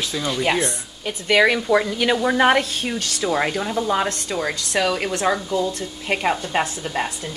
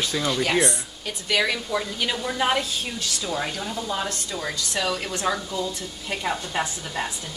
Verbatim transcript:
thing over yes, here. It's very important. You know, we're not a huge store. I don't have a lot of storage, so it was our goal to pick out the best of the best and